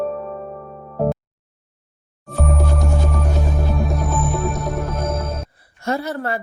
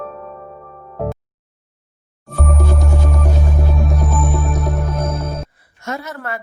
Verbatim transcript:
Har Har Mahadev.